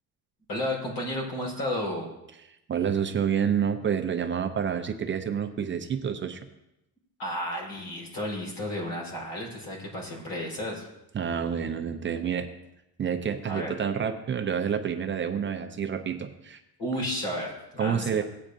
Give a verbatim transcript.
Hola compañero, ¿cómo ha estado? Hola, socio, bien, ¿no? Pues lo llamaba para ver si quería hacer unos cuisecitos, socio. Ah, listo, listo, de una sal. Usted sabe que para siempre esas. Ah, bueno, entonces, mire, ya que esta A se está ver. tan rápido, le voy a hacer la primera de una vez, así rapidito. Uy, a ver, ¿Cómo se, lance.